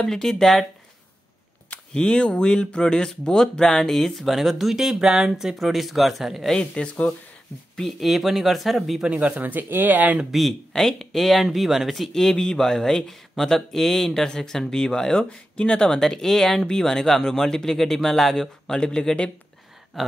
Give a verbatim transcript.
probability that he will produce both brand is भनेको दुईटै brand चाहिँ प्रोड्युस गर्छ अरे है त्यसको ए पनि गर्छ र बी पनि गर्छ भने चाहिँ ए एन्ड बी है ए एन्ड बी भनेपछि ए बी भयो है मतलब ए इन्टरसेक्सन बी भयो किन त भन्दाखेरि ए एन्ड बी भनेको हाम्रो मल्टिप्लिकेटिभमा लाग्यो मल्टिप्लिकेटिभ